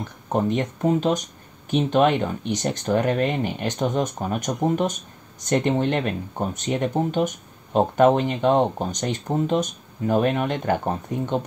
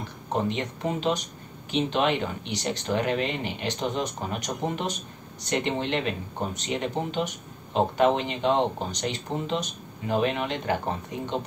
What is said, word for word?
con diez puntos, quinto Iron y sexto R B N, estos dos con ocho puntos, séptimo Eleven con siete puntos, octavo Ñ K O con seis puntos, noveno Letra con cinco puntos,